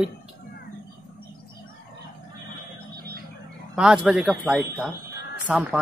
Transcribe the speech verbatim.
पाँच बजे का फ्लाइट था, शाम पाँच